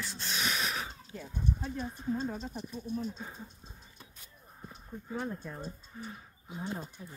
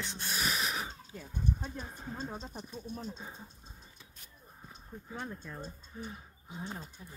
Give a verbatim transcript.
hajya hasi ku muhanda wa gatatu umanuka ku kibanza cyawe umuhanda wa kabiri